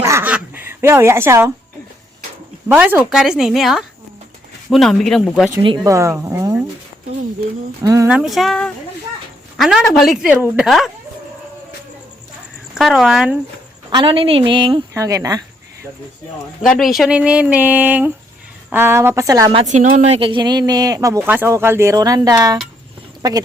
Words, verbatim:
Yo, ya siya. Ba, sukaris nini, ah? Bu, nami kitang bugas ni ba? Oh. Hmm, nami siya. Ano, nagbalik si Ruda? Karon, ano ni Nining? Okay na. Graduation ni Nining. Uh, mapasalamat si Nunoy kay si Nini. Mabukas ako kaldero nanda.